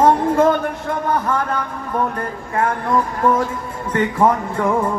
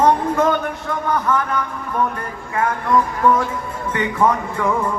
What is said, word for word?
মঙ্গল সমাহারাম বলে কেন করি দ্বিখণ্ড।